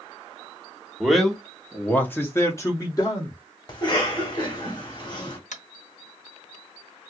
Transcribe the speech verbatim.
Well, what is there to be done?